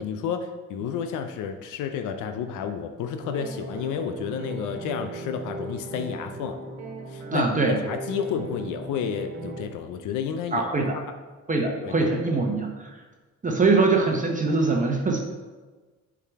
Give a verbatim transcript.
你说，比如说像是吃这个炸猪排，我不是特别喜欢，因为我觉得那个这样吃的话容易塞牙缝。那嗯，对。炸鸡会不会也会有这种？我觉得应该啊，会的，有吧。会的，会的，对。一模一样。那所以说就很神奇的是什么？就是